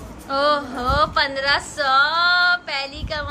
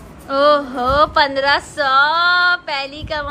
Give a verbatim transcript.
ओहो पंद्रह सौ पहली का